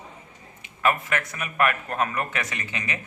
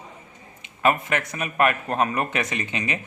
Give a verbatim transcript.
अब fractional part को हम लोग कैसे लिखेंगे,